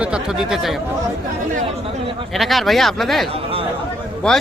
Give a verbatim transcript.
তথ্য দিতে চাই আপনার। এটা কার ভাইয়া আপনাদের?